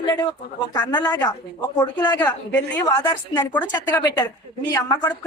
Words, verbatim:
ఒక అన్నలాగా ఒక కొడుకులాగా వెళ్ళి వాదారుస్తుందని కూడా చెత్తగా పెట్టారు. మీ అమ్మ కొడుకు